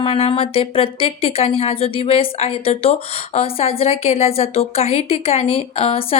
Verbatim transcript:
मनामध्ये प्रत्येक ठिकाणी हा जो दिवस आहे तर तो साजरा केला जातो. काही ठिकाणी